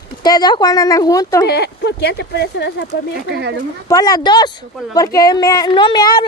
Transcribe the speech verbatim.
Ustedes dos cuando andan juntos. ¿Por qué te puedes hacer esa por mí? Por las dos. Por porque me, no me hablan.